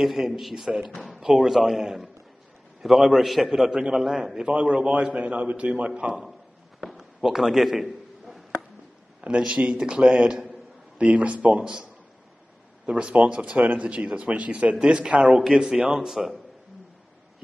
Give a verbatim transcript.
"Give him," she said, "poor as I am. If I were a shepherd, I'd bring him a lamb. If I were a wise man, I would do my part. What can I give him?" And then she declared the response, the response of turning to Jesus when she said, "This carol gives the answer.